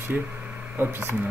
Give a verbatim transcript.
Hop, ils sont là.